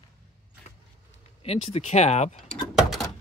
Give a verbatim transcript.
into the cab.